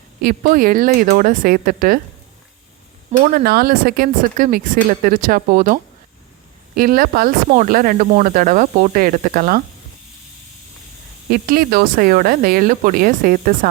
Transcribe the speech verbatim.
இப்போது எள்ளை இதோடு சேர்த்துட்டு மூணு நாலு செகண்ட்ஸுக்கு மிக்சியில் திரிச்சா போதும். இல்லை பல்ஸ் மோடில் ரெண்டு மூணு தடவை போட்டு எடுத்துக்கலாம். இட்லி தோசையோட இந்த எள்ளு பொடியை சேர்த்து சா